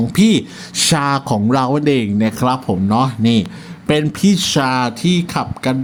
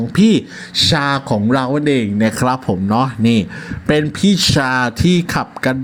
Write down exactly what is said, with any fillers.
พี่ชาของเราเองนะครับผมเนาะนี่เป็นพี่ชาที่ขับกัน